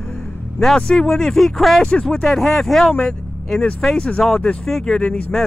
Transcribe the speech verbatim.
Now see, when if he crashes with that half helmet and his face is all disfigured and he's messed